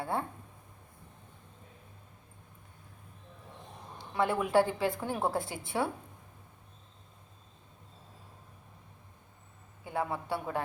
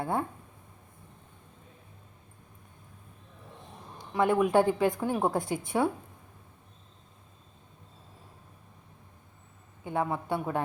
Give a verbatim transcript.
మళ్ళీ ఉల్టా తిప్పేసుకుని ఇంకొక స్టిచ్ ఇలా మొత్తం కూడా